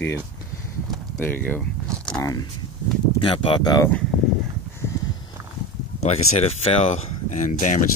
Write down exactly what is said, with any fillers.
See it. There you go. Um, yeah, pop out. Like I said, it fell and damaged